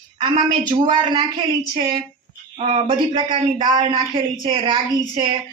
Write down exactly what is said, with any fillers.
આમાં મેં જુવાર નાખેલી છે, બધી પ્રકારની દાળ નાખેલી છે, રાગી છે,